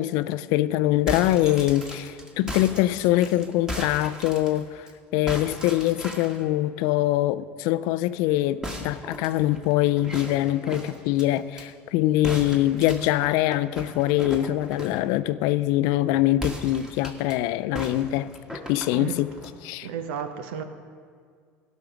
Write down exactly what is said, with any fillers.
Mi sono trasferita a Londra e tutte le persone che ho incontrato, eh, le esperienze che ho avuto, sono cose che da- a casa non puoi vivere, non puoi capire. Quindi viaggiare anche fuori, insomma, dal, dal tuo paesino veramente ti, ti apre la mente, tutti i sensi. Esatto, sono